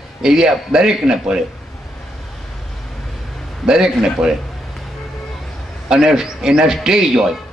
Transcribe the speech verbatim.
એવી આ દરેકને પડે, દરેકને પડે. અને એના સ્ટેજ હોય.